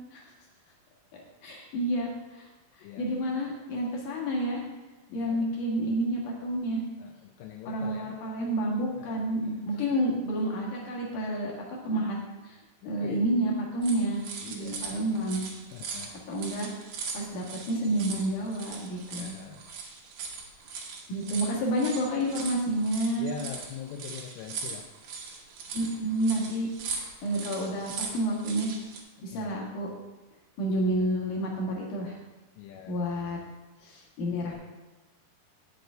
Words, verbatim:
Iya, jadi malah yang ke sana ya, yang bikin ininya patungnya. Orang-orang Palembang bukan, mungkin belum ada kali pe, apa pemahat e, ininya patungnya di Palembang, atau enggak pas dapetnya seniman Jawa gitu. Gitu. Makasih banyak Bapak informasinya. Ya, semoga jadi referensi lah. Hmm, nanti e, kalau udah pasti waktunya bisa lah aku kunjungin lima tempat itu lah. Ya. Buat ini lah.